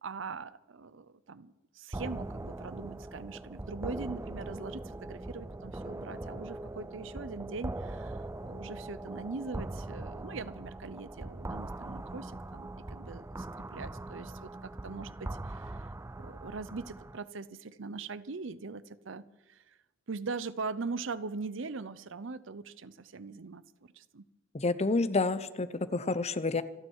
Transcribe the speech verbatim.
а, э, там схему как бы продумать с камешками. В другой день, например, разложить, сфотографировать, потом все убрать, а уже в какой-то еще один день уже все это нанизывать. э, Ну, я, например, колье делаю, да, на стальной тросик там, и как бы скреплять. То есть вот как-то, может быть, э, разбить этот процесс действительно на шаги и делать это, пусть даже по одному шагу в неделю, но все равно это лучше, чем совсем не заниматься творчеством. Я думаю, ж да, что это такой хороший вариант.